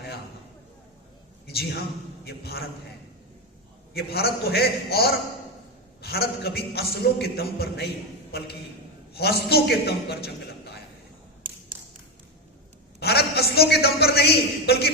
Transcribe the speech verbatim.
आया कि जी हाँ, ये भारत है, ये भारत तो है, और भारत कभी असलों के दम पर नहीं बल्कि हौसलों के दम पर जंग लड़ता है। भारत असलों के दम पर नहीं बल्कि